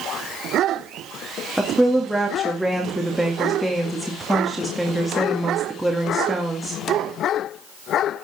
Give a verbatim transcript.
A thrill of rapture ran through the banker's veins as he plunged his fingers in amongst the glittering stones.